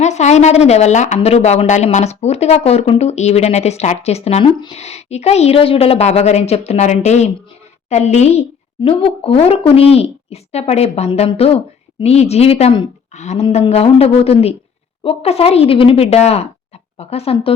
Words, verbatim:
మా సాయినాథుని దయ వల్ల అందరూ బాగుండాలి మనస్ఫూర్తిగా కోరుకుంటూ ఈ వీడియోని అయితే స్టార్ట్ చేస్తున్నాను. ఇక ఈరోజు వీడియోలో బాబా గారు ఏం చెప్తున్నారంటే, తల్లి నువ్వు కోరుకుని ఇష్టపడే బంధంతో నీ జీవితం ఆనందంగా ఉండబోతుంది. ఒక్కసారి ఇది విని బిడ్డ తప్పక సంతోష